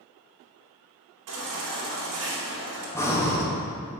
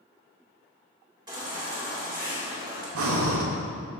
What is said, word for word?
(no speech)